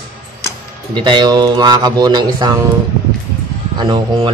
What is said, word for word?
Hindi tayo makakabuo ng isang ano kung